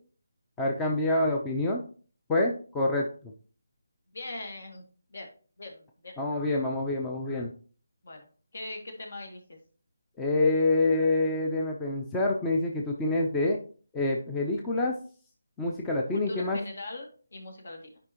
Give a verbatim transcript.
Haber cambiado de opinión fue correcto. Bien, bien, bien, bien. Vamos bien, vamos bien, vamos bien. Bueno, ¿qué, qué tema inicias? Eh, déjame pensar, me dice que tú tienes de eh, películas, música latina y qué Cultura más. general y música latina.